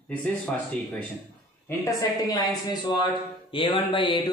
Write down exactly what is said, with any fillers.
This is first equation. Intersecting lines means what? A one by A two